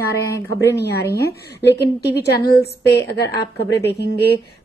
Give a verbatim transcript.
आ रहे हैं, खबरें नहीं आ रही हैं। लेकिन टीवी चैनल्स पे अगर आप खबरें देखेंगे